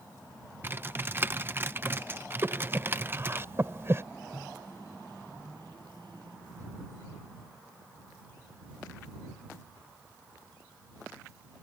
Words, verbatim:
(no speech)